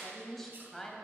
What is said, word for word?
I didn't try